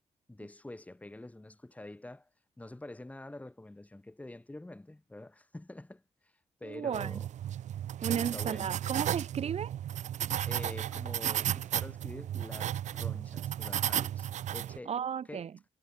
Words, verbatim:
de Suecia, pégales una escuchadita. No se parece nada a la recomendación que te di anteriormente, ¿verdad? Pero... Bueno, una ensalada. Bueno. ¿Cómo se escribe? Eh, como quiero escribir las ronchas, las H, okay.